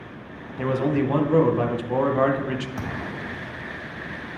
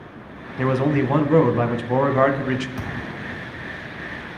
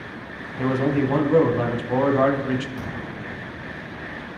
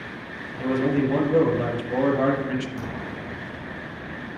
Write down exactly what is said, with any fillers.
There was only one road by which Beauregard could reach